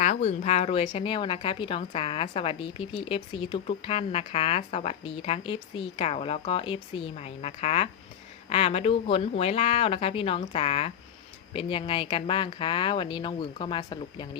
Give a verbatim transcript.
หวึงพารวยชาแนลนะคะพี่น้องจ๋าสวัสดีพี่พี่เอฟซีทุกๆท่านนะคะสวัสดีทั้ง เอฟ ซี เก่าแล้วก็ เอฟ ซี ใหม่นะคะอ่ามาดูผลหวยลาวนะคะพี่น้องจ๋าเป็นยังไงกันบ้างคะวันนี้น้องหวึงก็มาสรุปอย่าง